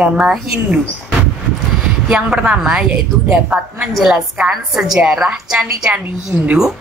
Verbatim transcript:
agama Hindu. Yang pertama yaitu dapat menjelaskan sejarah candi-candi Hindu